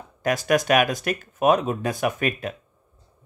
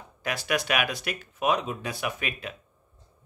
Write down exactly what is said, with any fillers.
test a statistic for goodness of it.